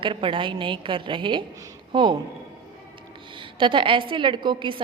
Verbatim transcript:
कर पढ़ाई नहीं कर रहे हो तथा ऐसे लड़कों की